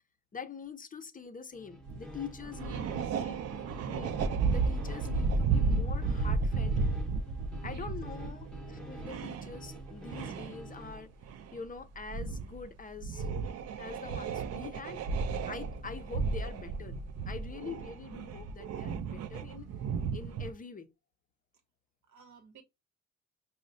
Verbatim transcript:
that needs to stay the same. The teachers need the teachers need to be more heartfelt. I don't know if the teachers these days are, you know, as good as as the ones we had. I i hope they are better. I really really do hope that they are better in in every way. Uh,